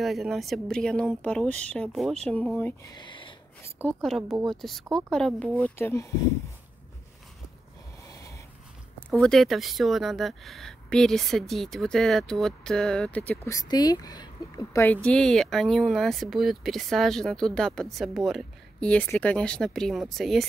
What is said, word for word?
Она вся бурьяном поросшая, боже мой. Сколько работы, сколько работы. Вот это все надо пересадить. Вот этот вот, вот эти кусты, по идее, они у нас будут пересажены туда под забор. Если, конечно, примутся. Если